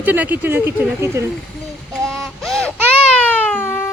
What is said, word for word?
কিছু না কিছু না কিছু না কিছু না